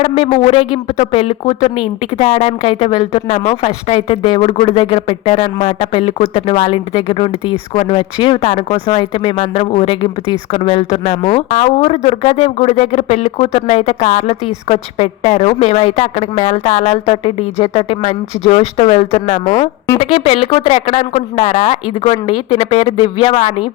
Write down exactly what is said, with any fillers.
మేము ఊరేగింపుతో పెళ్లి కూతుర్ని ఇంటికి తేయడానికి అయితే వెళ్తున్నాము. ఫస్ట్ అయితే దేవుడి గుడి దగ్గర పెట్టారనమాట. పెళ్లి కూతుర్ని వాళ్ళ ఇంటి దగ్గర నుండి తీసుకొని వచ్చి తన కోసం అయితే మేమందరం ఊరేగింపు తీసుకొని వెళ్తున్నాము. ఆ ఊరు దుర్గాదేవి గుడి దగ్గర పెళ్లి కూతుర్ని అయితే కార్లో తీసుకొచ్చి పెట్టారు. మేమైతే అక్కడికి మేళ తాళాలతోటి డీజే తోటి మంచి జోష్ తో వెళ్తున్నాము. ఇంతకీ పెళ్లి కూతురు ఎక్కడ అనుకుంటున్నారా? ఇదిగోండి, తిన పేరు దివ్యవాణి.